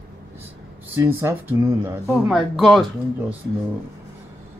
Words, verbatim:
Since afternoon. I oh my God. I don't just know.